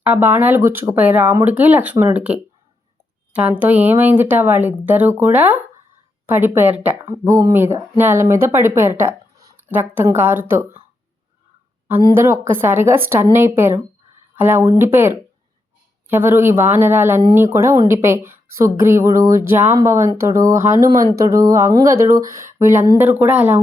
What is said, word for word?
ఆ బాణాలు గుచ్చుకుపోయాయి రాముడికి లక్ష్మణుడికి. దాంతో ఏమైందిట, వాళ్ళిద్దరూ కూడా పడిపోయారట, భూమి మీద నేల మీద పడిపోయారట రక్తం కారుతూ. అందరూ ఒక్కసారిగా స్టన్ అయిపోయారు, అలా ఉండిపోయారు. ఎవరు? ఈ వానరాలన్నీ కూడా ఉండిపోయాయి. సుగ్రీవుడు, జాంబవంతుడు, హనుమంతుడు, అంగదుడు వీళ్ళందరూ కూడా అలా